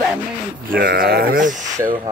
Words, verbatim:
That means yeah, so hot.